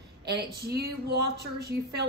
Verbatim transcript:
and it's you watchers, you fellow